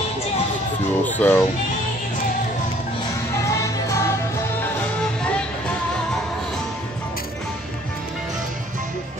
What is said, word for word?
fuel cell.